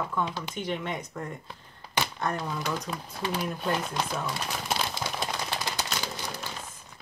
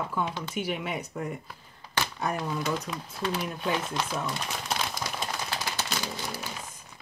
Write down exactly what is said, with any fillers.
popcorn from T J Maxx, but I didn't want to go to too many places, so yes.